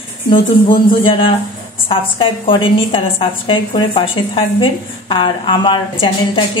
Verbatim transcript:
নতুন বন্ধু যারা সাবস্ক্রাইব করেননি তারা সাবস্ক্রাইব করে পাশে থাকবেন আর আমার চ্যানেলটাকে